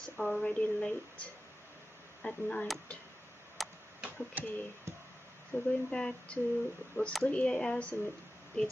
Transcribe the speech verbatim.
It's already late at night. Okay, so going back to let's click E A S and it